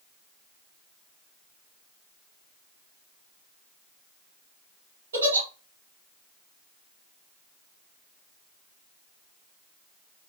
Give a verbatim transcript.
(no speech)